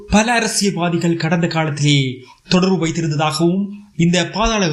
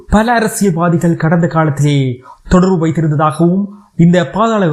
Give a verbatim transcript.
பல அரசியல்வாதிகள் கடந்த காலத்திலே தொடர்பு வைத்திருந்ததாகவும் இந்த பாதாள